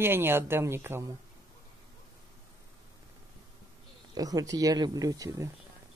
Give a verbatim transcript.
Я не отдам никому. Хоть я люблю тебя.